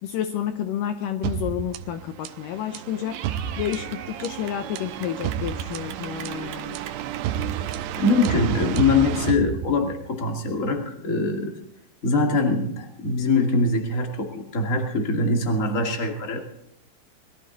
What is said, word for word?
Bir süre sonra kadınlar kendini zorunluluktan kapatmaya başlayacak ve iş gittikçe şerate kayacak diye düşünüyorum. Mümkün. Bunların hepsi olabilir potansiyel olarak. Zaten bizim ülkemizdeki her topluluktan, her kültürden insanlar da aşağı yukarı